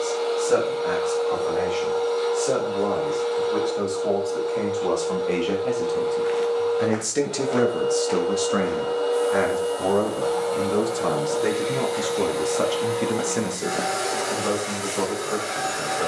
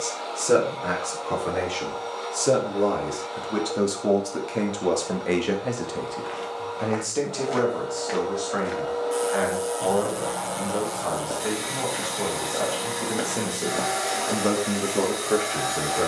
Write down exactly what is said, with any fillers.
certain acts of profanation, certain lies at which those hordes that came to us from Asia hesitated. An instinctive reverence still restrained them, and, moreover, in those times they did not destroy with such impudent cynicism, invoking the God of Christians and